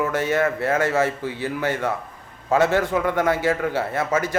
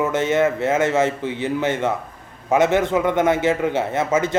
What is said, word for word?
வேலை வாய்ப்பு இன்மை தான். பல பேர் சொல்கிறத நான் கேட்டிருக்கேன். ஏன் படித்தா